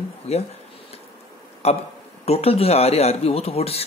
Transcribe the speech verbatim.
हो गया। अब टोटल जो है आर ए आर बी वो तो फोर्टी